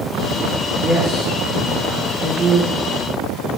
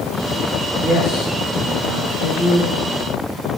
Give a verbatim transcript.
Yes.